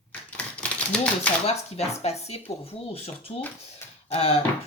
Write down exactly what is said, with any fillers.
Nous, on veut savoir ce qui va se passer pour vous, surtout... Euh,